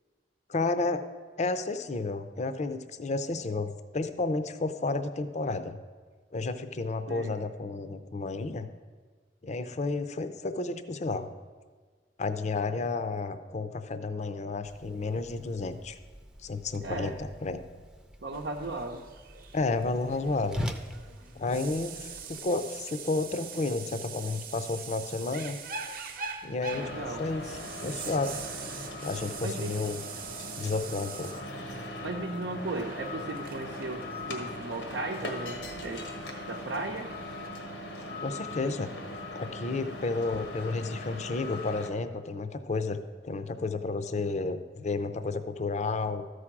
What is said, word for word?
Cara, é acessível. Eu acredito que seja acessível, principalmente se for fora de temporada. Eu já fiquei numa pousada Hum. com, com uma ilha, e aí foi, foi, foi coisa tipo, sei lá, a diária com o café da manhã, acho que menos de duzentos, cento e cinquenta, É, por aí. valor razoável. É, valor razoável. Aí ficou, ficou tranquilo, de certa forma. A gente passou o final de semana, e aí, tipo, Legal. foi, foi suave. A gente Mas, conseguiu desopilar um pouco. mas me diz uma coisa, é possível conhecer os, os locais além da praia? Com certeza. Aqui pelo, pelo Recife Antigo, por exemplo, tem muita coisa. Tem muita coisa para você ver, muita coisa cultural.